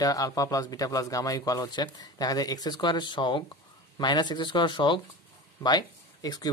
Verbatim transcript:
beta alpha plus beta plus gamma equal হচ্ছে দেখা যায় এক্স স্কোয়ারের সহগ মাইনাস এক্স স্কোয়ার সহগ বাই এক্স কিউব